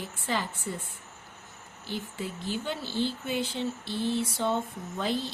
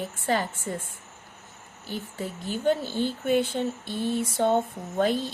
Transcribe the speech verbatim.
x-axis. If the given equation is of y